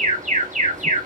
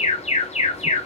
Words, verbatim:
(no speech)